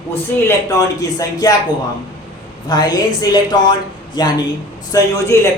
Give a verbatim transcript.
उसी इलेक्ट्रॉन की संख्या को हम वैलेंस इलेक्ट्रॉन यानी संयोजी इलेक्ट्रॉन